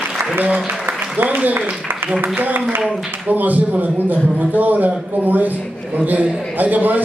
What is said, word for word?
Pero, ¿dónde nos juntamos? ¿Cómo hacemos las juntas promotoras? ¿Cómo es? Porque hay que poner